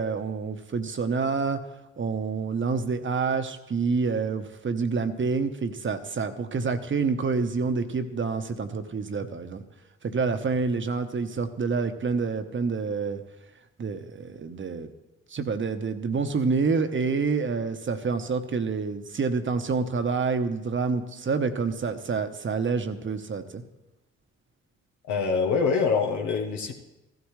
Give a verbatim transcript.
On fait du sauna, on lance des haches, puis euh, on fait du glamping. Fait que ça, ça, pour que ça crée une cohésion d'équipe dans cette entreprise-là, par exemple. Fait que là, à la fin, les gens, ils sortent de là avec plein de, plein de, de, de, je sais pas, de, de, de bons souvenirs et euh, ça fait en sorte que les, s'il y a des tensions au travail ou des drames ou tout ça, ben comme ça, ça, ça allège un peu ça, tu sais. Euh, ouais, ouais, alors les, les